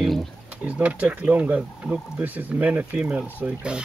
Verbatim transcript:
It's not take longer. Look, this is many females, so you can